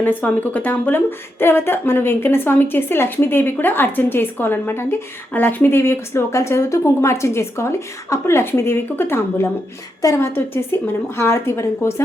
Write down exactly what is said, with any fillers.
వెంకన్న స్వామికి ఒక తాంబూలం, తర్వాత మనం వెంకన్న స్వామికి చేస్తే లక్ష్మీదేవి కూడా అర్చన చేసుకోవాలన్నమాట. అంటే ఆ లక్ష్మీదేవి యొక్క శ్లోకాలు చదువుతూ కుంకుమార్చన చేసుకోవాలి. అప్పుడు లక్ష్మీదేవికి ఒక తాంబూలము. తర్వాత వచ్చేసి మనం హారతి ఇవ్వడం కోసం